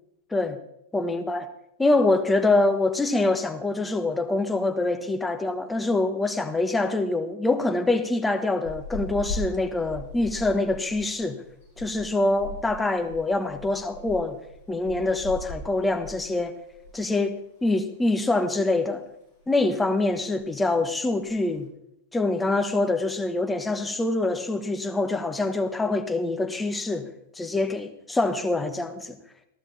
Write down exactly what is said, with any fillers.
对，我明白，因为我觉得我之前有想过，就是我的工作会不会被替代掉嘛？但是我我想了一下，就有有可能被替代掉的更多是那个预测那个趋势，就是说大概我要买多少货，明年的时候采购量这些这些预预算之类的那一方面是比较数据。就你刚刚说的，就是有点像是输入了数据之后，就好像就它会给你一个趋势，直接给算出来这样子。